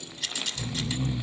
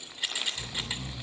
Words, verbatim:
(no speech)